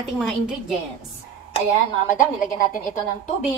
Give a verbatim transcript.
Ating mga ingredients. Ayan, mga madam, nilagyan natin ito ng tubig.